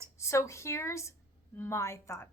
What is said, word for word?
So here's my thought